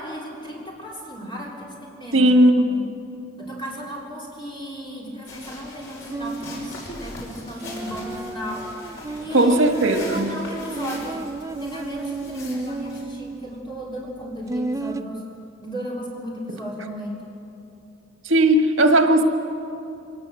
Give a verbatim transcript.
de trinta pra cima, raramente tem menos. Sim. Eu tô caçando alguns que de preferência não tem no final do vídeo, né? Porque eles estão chegando no final. Com certeza. Tem menos de trinta pra gente assistir, porque eu não tô dando conta de episódios. Os doramas com muito episódio no momento. Sim, eu só consigo.